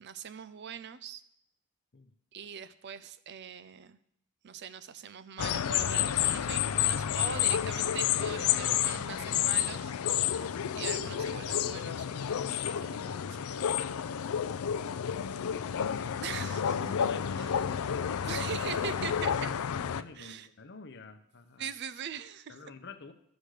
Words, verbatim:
nacemos buenos y después, eh, no sé, nos hacemos malos por otras razones o directamente todos los seres humanos nacen malos y algunos se vuelven buenos. La novia. Sí, sí, sí. Tardar un rato.